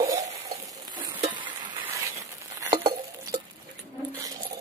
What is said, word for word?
(no speech)